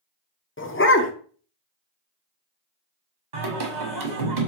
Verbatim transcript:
(no speech)